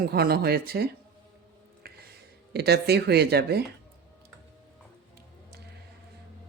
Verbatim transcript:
ঘন হয়েছে, এটাতেই হয়ে যাবে।